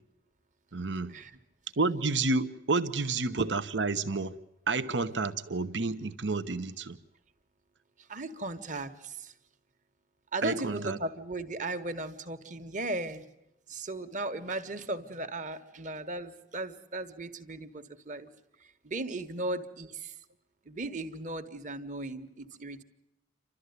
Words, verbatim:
um What gives you what gives you butterflies more, eye contact or being ignored a little? Eye contact. I Eye don't even look contact. at people in the eye when I'm talking. Yeah. So now imagine something that ah nah that's that's that's way too many butterflies. Being ignored is being ignored is annoying. It's irritating.